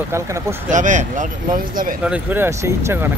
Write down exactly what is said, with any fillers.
কালকে না পরশু যাবেন? লঞ্চ যাবেন? লঞ্চ ঘুরে আসছে ইচ্ছা করে না।